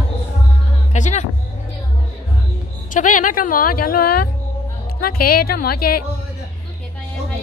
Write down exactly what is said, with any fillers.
cái gì nào cho bây giờ mắt trong mỏ cho luôn nó khé trong mỏ chơi